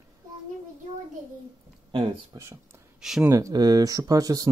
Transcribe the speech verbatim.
Yani video deleyim. Evet paşa. Şimdi e, şu parçasını